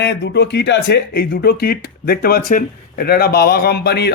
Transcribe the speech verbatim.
দুটো কিট আছে, এই দুটো কিট দেখতে পাচ্ছেন, এটা একটা বাবা কোম্পানির